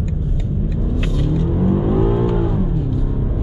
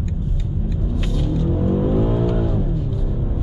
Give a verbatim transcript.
(no speech)